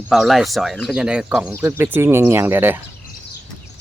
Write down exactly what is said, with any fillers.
เป่าไล่สอยมันเป็นยังไงกล่องขึ้นไปชี้เงียงๆเดี๋ยวเด้อ